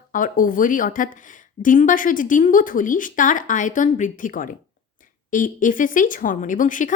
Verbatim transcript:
আর ovary অর্থাৎ ডিম্বাশয় যে ডিম্বথলি তার আয়তন বৃদ্ধি করে এই এফএসএইচ হরমোন এবং সেখান